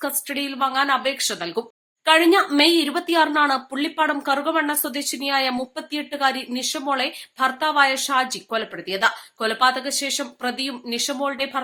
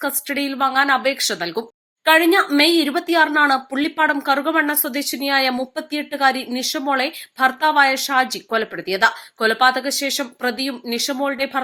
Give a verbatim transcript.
കസ്റ്റഡിയിൽ വാങ്ങാൻ അപേക്ഷ നൽകും. കഴിഞ്ഞ മെയ് ഇരുപത്തിയാറിനാണ് പുള്ളിപ്പാടം കറുകമണ്ണ സ്വദേശിനിയായ മുപ്പത്തിയെട്ടുകാരി നിഷമോളെ ഭർത്താവായ ഷാജി കൊലപ്പെടുത്തിയത്. കൊലപാതക ശേഷം പ്രതിയും നിഷമോളുടെ